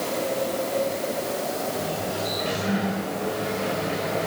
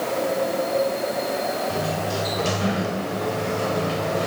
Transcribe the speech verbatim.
(no speech)